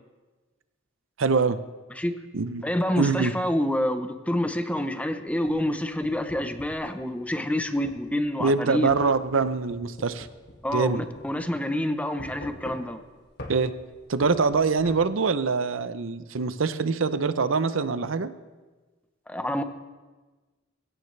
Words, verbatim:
حلو قوي. ماشي. فهي بقى مستشفى و- ودكتور ماسكها ومش عارف ايه، وجوه المستشفى دي بقى في اشباح و- وسحر اسود وجن ويبدأ بقى وعفاريت. الرعب بقى من المستشفى. اه ون- جامد. وناس مجانين بقى ومش عارف ايه الكلام ده. إيه، تجارة أعضاء يعني برضو، ولا ال- في المستشفى دي فيها تجارة أعضاء مثلا ولا حاجة؟ على